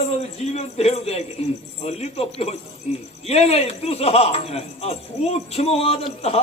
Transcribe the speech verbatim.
ಜೀವಂತ ಹೇಳುವುದು ಹೇಗೆ ಅಲ್ಲಿ ತಪ್ಪಿ ಹೋಯ್ತು. ಈಗ ಇದ್ರು ಸಹ ಆ ಸೂಕ್ಷ್ಮವಾದಂತಹ